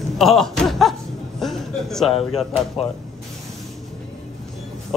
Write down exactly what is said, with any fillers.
Oh, sorry, we got that part.